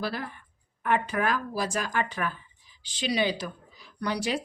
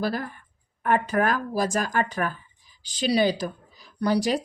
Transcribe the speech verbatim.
बघा अठरा वजा अठरा शून्य येतो, म्हणजेच